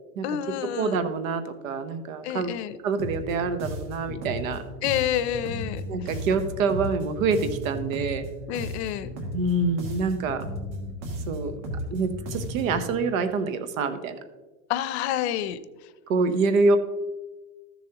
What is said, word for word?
なんかきっとこうだろうなとか、なんか、かええええ。家族で予定あるだろうなみたいな。ええええええええ。なんか気を使う場面も増えてきたんで。ええええ。うーん、なんか、そう、あ、ね、ちょっと急に明日の夜空いたんだけどさ、みたいな。ああ、はい。こう言えるよ